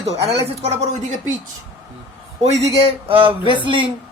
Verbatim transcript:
তো অ্যানালাইসিস করার পর ওইদিকে পিচ, ওইদিকে ভেসলিন,